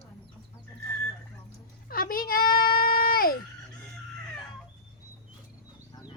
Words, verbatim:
อาบิงเอ้ย